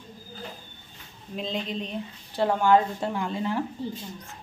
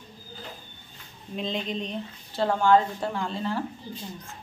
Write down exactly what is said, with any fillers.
मिलने के लिए। चलो हम आ रहे, जब तक नहा लेना ना। ठीक है।